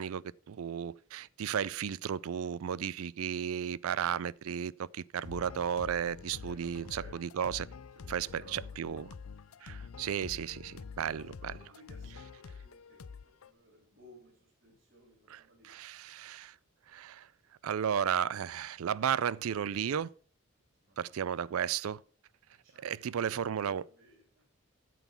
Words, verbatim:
che tu ti fai il filtro tu, modifichi i parametri, tocchi il carburatore, ti studi un sacco di cose, fai esper cioè più sì, sì, sì, sì, bello, bello. Tutte le assemblature, ehm, gomme, sospensioni, quella roba lì. Allora, eh, la barra antirollio, partiamo da questo, è tipo le Formula u